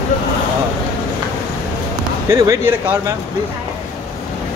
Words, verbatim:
Can you wait here a car, ma'am, please?